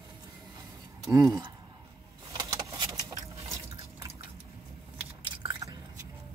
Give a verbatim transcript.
Mmm.